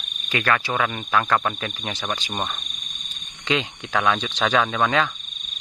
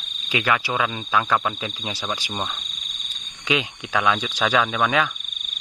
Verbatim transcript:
kegacoran tangkapan tentunya sahabat semua. Oke, kita lanjut saja teman-teman ya.